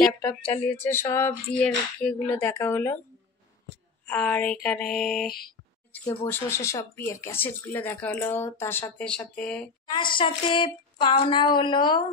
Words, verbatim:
Laptop চালিয়েছে, সব বিয়ের এগুলো দেখা হলো। আর এখানে বসে বসে সব বিয়ের ক্যাসেট গুলো দেখা হলো। তার সাথে সাথে তার সাথে পাওনা হলো